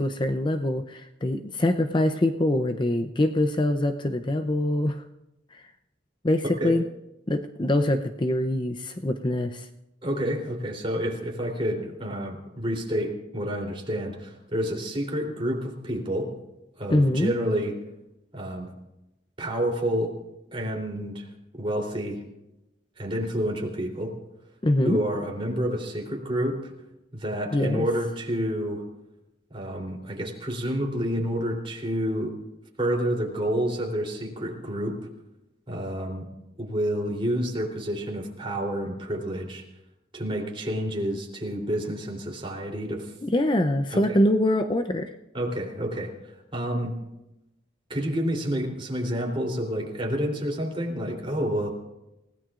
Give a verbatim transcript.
to a certain level, they sacrifice people or they give themselves up to the devil. Basically, okay. th those are the theories with Ness. Okay, okay. So if, if I could uh, restate what I understand, there's a secret group of people, of mm-hmm. generally um, powerful and wealthy and influential people mm-hmm. who are a member of a secret group that yes. in order to, um, I guess, presumably in order to further the goals of their secret group, um, will use their position of power and privilege to make changes to business and society to... F yeah, so okay. like a new world order. Okay, okay. Um, could you give me some some examples of like evidence or something? Like, oh, well,